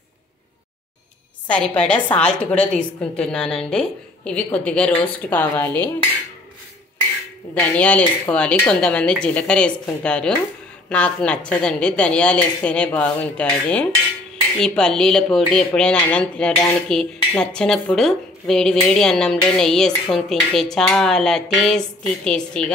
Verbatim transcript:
సరిపడా సాల్ట్ కూడా తీసుకుంటున్నానండి. ఇవి కొద్దిగా రోస్ట్ కావాలి. ధనియాలు వేసుకోవాలి. కొంతమంది జీలకర్ర వేసుకుంటారు, నాకు నచ్చదండి, ధనియాలు వేస్తేనే బాగుంటుంది. ఈ పల్లీల పొడి ఎప్పుడైనా అన్నం తినడానికి నచ్చినప్పుడు వేడి వేడి అన్నంలో నెయ్యి వేసుకొని తింటే చాలా టేస్టీ టేస్టీగా